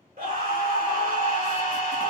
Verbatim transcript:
(no speech)